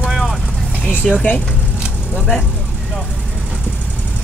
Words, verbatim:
Way on. Can you see okay? A little bit? No.